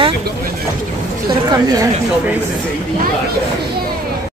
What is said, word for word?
Gotta come here.